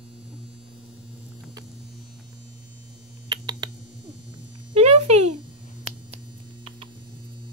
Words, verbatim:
Luffy!